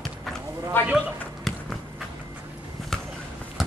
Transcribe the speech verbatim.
Aiuto!